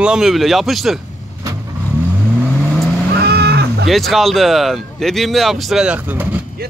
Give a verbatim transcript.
Anlamıyor bile. Yapıştır. Geç kaldın. Dediğimde yapıştıracaktın. Geç